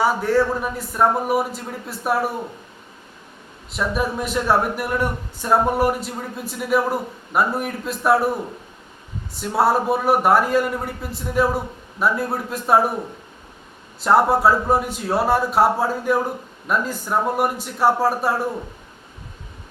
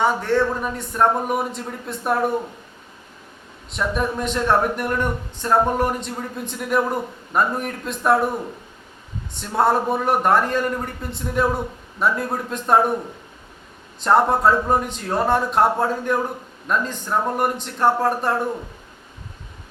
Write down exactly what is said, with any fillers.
నా దేవుడు నన్ను శ్రమల్లో నుంచి విడిపిస్తాడు. శద్రక్ మేషక్ అబేద్నెగోలను శ్రమల్లో నుంచి విడిపించిన దేవుడు నన్ను విడిపిస్తాడు. సింహాల బోనులో దానియేలును విడిపించిన దేవుడు నన్ను విడిపిస్తాడు. చేప కడుపులో నుంచి యోనాను కాపాడిన దేవుడు నన్ను శ్రమల్లో నుంచి కాపాడుతాడు.